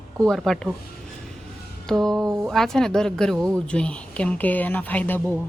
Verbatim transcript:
કુંવારપાઠું. તો આ છે ને દરેક ઘરે હોવું જ જોઈએ, કેમ કે એના ફાયદા બહુ